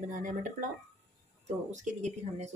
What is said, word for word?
बनाना है मटर पुलाव, तो उसके लिए फिर हमने